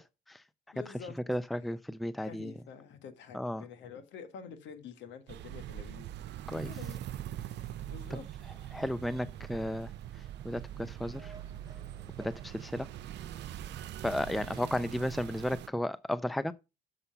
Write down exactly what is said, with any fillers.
حاجات خفيفة كده بالضبط. أتفرّج في البيت عادي. خفيفة، هتضحك، آه، الدنيا حلوة، فر family friendly كمان، فالدنيا في اللذيذ. كويس. طب بالضبط. حلو بما إنّك آه، بدأت بGodfather وبدأت بسلسلة، فيعني أتوقع إن دي مثلًا بالنسبة لك هو أفضل حاجة؟